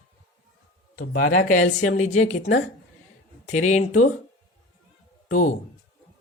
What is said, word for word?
तो बारह का एलसीएम लीजिए, कितना, थ्री इंटू टू